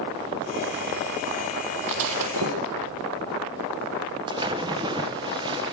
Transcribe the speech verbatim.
(no speech)